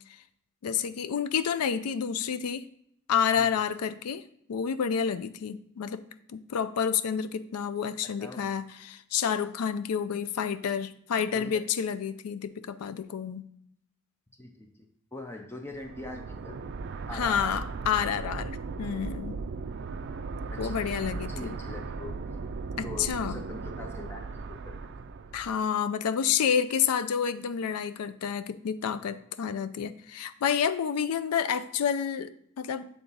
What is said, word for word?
जैसे कि उनकी तो नहीं थी, दूसरी थी, आर आर आर करके। वो भी बढ़िया लगी थी। मतलब प्रॉपर उसके अंदर कितना वो एक्शन अच्छा। दिखाया है। शाहरुख खान की हो गई फाइटर, फाइटर भी बढ़िया। अच्छी लगी थी, दीपिका पादुकोण। जी जी जी, वो है जूनियर एन टी आर की फिल्म, आर आर आर। हाँ, आर आर आर। हम्म। वो अच्छी बढ़िया लगी अच्छी थी। अच्छी लगी वो मुझे। तो अच्छा। ऋषभ का छोटा सा बैक की वो फिल्म थी। हाँ, मतलब वो शेर के साथ जो वो एकदम लड़ाई करता है, कितनी ताकत आ जाती है। वही है मूवी के अंदर एक्चुअल, मतलब